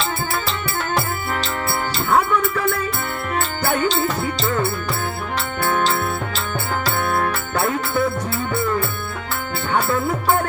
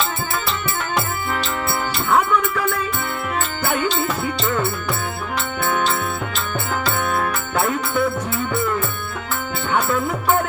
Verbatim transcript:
সাগর জলে তাই মিশিত তাই তো জীবে সাধন করে